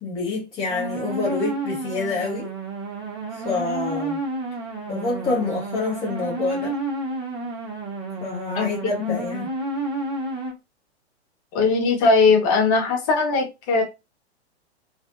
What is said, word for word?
بقيت يعني اوفر ويت بزيادة قوي. ف بفكر مؤخرا في الموضوع ده، فعايزة اوكي، ابدأ يعني. قوليلي طيب، انا حاسة انك